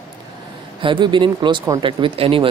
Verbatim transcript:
Have you been in close contact with anyone